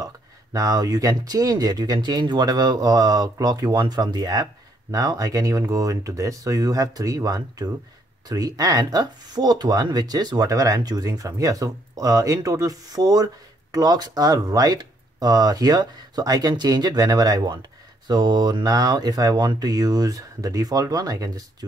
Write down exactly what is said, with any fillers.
Now you can change it. You can change whatever uh, clock you want from the app. Now I can even go into this. So you have three, one, two, three, and a fourth one, which is whatever I'm choosing from here. So uh, in total, four clocks are right uh, here. So I can change it whenever I want. So now if I want to use the default one, I can just choose